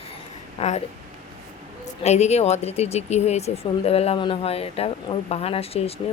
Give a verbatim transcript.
আর এইদিকে অদ্রিতির যে কী হয়েছে, সন্ধ্যাবেলা মনে হয় এটা ওর বাহানার শেষ নেই।